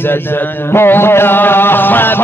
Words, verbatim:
मौला